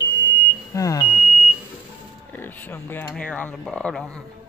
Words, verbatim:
There's some down here on the bottom.